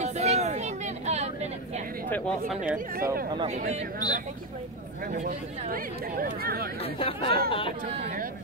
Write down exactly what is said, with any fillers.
sixteen min uh, minutes, yeah. Okay, well, I'm here, so I'm not leaving. Thank you, Blake. You're welcome.